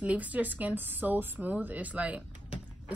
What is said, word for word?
leaves your skin so smooth. It's like